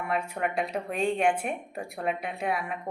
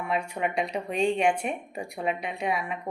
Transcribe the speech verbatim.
আমার ছোলার ডালটা হয়েই গেছে। তো ছোলার ডালটা রান্না